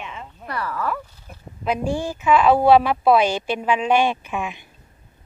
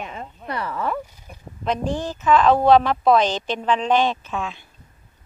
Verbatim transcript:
วันนี้เขาเอาวัวมาปล่อยเป็นวันแรกค่ะ